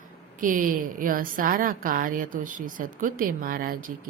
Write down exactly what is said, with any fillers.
कि यह सारा कार्य तो श्री सद्गुरुदेव महाराज जी की